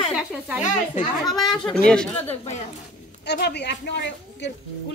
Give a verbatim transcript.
সবাই আসো, ভাইয়া। এ ভাবি আপনি